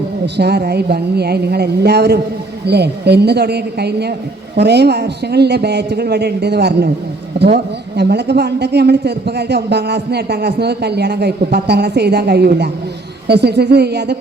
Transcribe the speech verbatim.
ഉഷാറായി ഭംഗിയായി നിങ്ങളെല്ലാവരും അല്ലേ എന്ന് തുടങ്ങിയ കഴിഞ്ഞ കുറേ വർഷങ്ങളിലെ ബാച്ചുകൾ ഇവിടെ ഉണ്ട് എന്ന് പറഞ്ഞു. അപ്പോൾ നമ്മളൊക്കെ പണ്ടൊക്കെ നമ്മൾ ചെറുപ്പകാലത്ത് ഒമ്പതാം ക്ലാസ്സിൽ നിന്ന് എട്ടാം ക്ലാസ്സിൽ നിന്ന് കല്യാണം കഴിക്കും. പത്താം ക്ലാസ് എഴുതാൻ കഴിയൂല. എസ് എസ് എൽ സി ചെയ്യാതെ